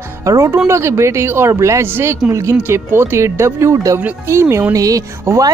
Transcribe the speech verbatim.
रोटुंडो के बेटे और ब्लैकजैक मुल्गिन के पोते डब्ल्यू डब्ल्यू ई में उन्हें